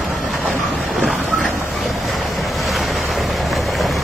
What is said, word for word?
(no speech)